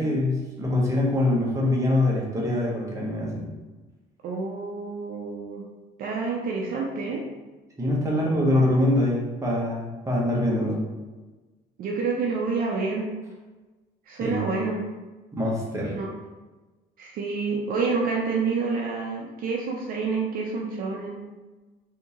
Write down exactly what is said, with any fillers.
lo consideran como el mejor villano de la historia de cualquier anime así. Oh, está interesante, ¿eh? Si no está largo, te lo recomiendo ahí para andar viéndolo. Yo creo que lo voy a ver. Sí, Suena bueno. Monster. No, sí. Oye, nunca he entendido la... qué es un seinen, qué es un shonen.